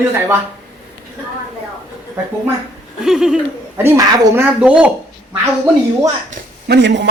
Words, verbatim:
อยู่ไหนวะไปปลุกมาอันนี้หมาผมนะครับดูหมาผมมันหิวอ่ะมันเห็นผม